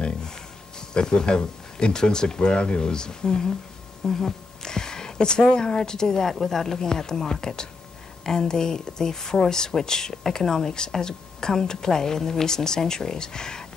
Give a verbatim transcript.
that will have intrinsic values. Mm-hmm. Mm-hmm. It's very hard to do that without looking at the market and the, the force which economics has come to play in the recent centuries.